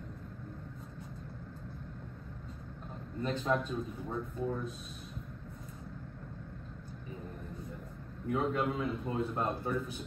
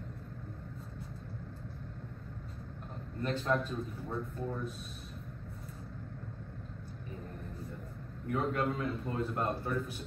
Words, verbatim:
Uh, next factor would be the workforce. And uh, New York government employs about thirty percent